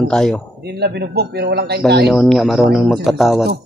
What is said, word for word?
tayo. Hindi nila binugbog pero walang kain-kain. Panginoon nga marunong magpatawad.